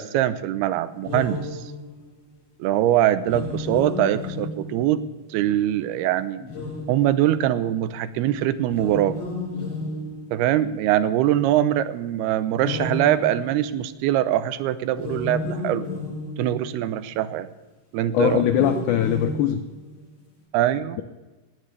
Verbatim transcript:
رسام في الملعب، مهندس، اللي هو هيديلك بساط، هيكسر خطوط ال... يعني هم دول كانوا متحكمين في رتم المباراة. انت فاهم؟ يعني بيقولوا ان هو مر... م- مرشح لاعب الماني اسمه ستيلر او حاجه شبه كده، بيقولوا اللاعب ده حلو، توني جروس اللي مرشحه يعني. ولا انت ايه اه، اللي رايك؟ بيلعب في ليفركوزن. ايوه.